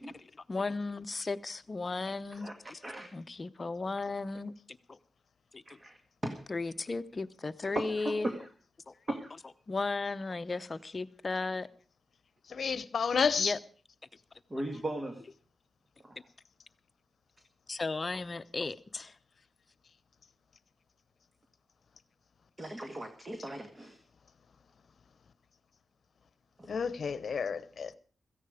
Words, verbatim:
One, six, one, and keep a one. Three, two, keep the three. One, I guess I'll keep that. Three's bonus? Yep. Three's bonus. So I'm at eight. eleven twenty-four. Steve's all right. Okay, there it is.